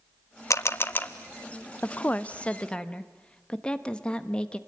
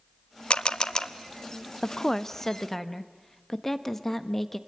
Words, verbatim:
"Of course," said the gardener, "but that does not make it